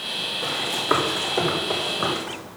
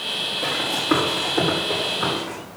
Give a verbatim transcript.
(no speech)